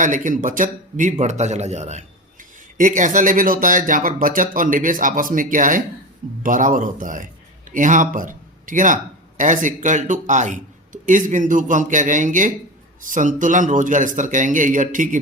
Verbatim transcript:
है, लेकिन बचत भी बढ़ता चला जा रहा है। एक ऐसा लेवल होता है जहाँ पर बचत और निवेश आपस में क्या है, बराबर होता है, यहाँ पर, ठीक है ना, एस इक्वल टू आई। तो इस बिंदु को हम क्या कहेंगे, संतुलन रोजगार स्तर कहेंगे। यह ठीक